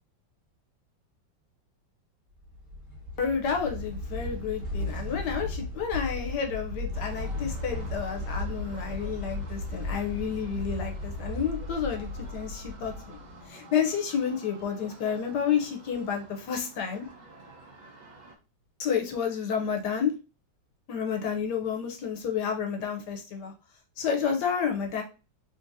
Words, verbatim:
Oh, that was a very great thing. And when I when, she, when I heard of it and I tasted it, I was ah no, no, I really like this thing. I really really like this. And you know, those are the two things she taught me. Then since she went to a boarding school, I remember when she came back the first time. So it was Ramadan. Ramadan, you know, we're Muslims, so we have Ramadan festival. So it was that Ramadan.